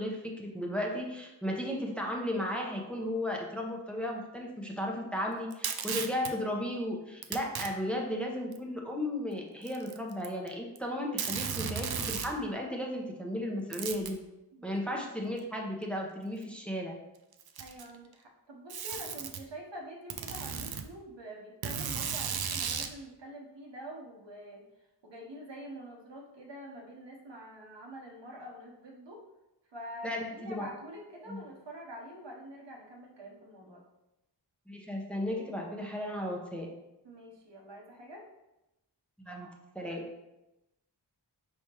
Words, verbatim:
غير فكرِك دلوقتي، أمّا تيجي أنتِ تتعاملي معاه هيكون هو اتربى بطريقة مختلفة، مش هتعرفي تتعاملي وترجعي تضربيه و لأ، بجد لازم كل أم هي اللي تربي عيالها، أنتِ طالما أنتِ خلّيتِ وتعبتِ في الحمل يبقى أنتِ لازم تكمّلي المسؤولية دي، ما ينفعش ترميه لحد كده أو ترميه في الشارع. أيوه عندِك حق. طب بُصّي أنا كنت شايفة فيديو كده على اليوتيوب بيتكلم برضه عن نفس الموضوع اللي إحنا بنتكلم فيه ده، و وجايبين زي مناظرات كده ما بين ناس مع عمل المرأة وناس ضده، لأ ده أنتِ فخلّيني تبع أبعته لِك كده إمم. ونتفرّج عليه وبعدين نرجع نكمّل كلام في الموضوع ده. ماشي هاستناكِ تبعتيه لي حالًا على الواتساب. ماشي يالّا، عايزة حاجة؟ سلام.